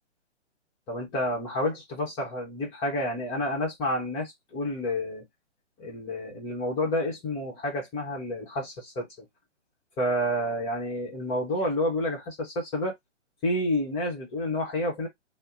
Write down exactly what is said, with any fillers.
طب أنت ما حاولتش تفسّر دي بحاجة؟ يعني أنا أنا أسمع عن ناس بتقول ال إن الموضوع ده اسمه حاجة اسمها ال الحاسة السادسة، فيعني الموضوع اللي هو بيقول لك الحاسة السادسة ده في ناس بتقول إن هو حقيقة وفي نا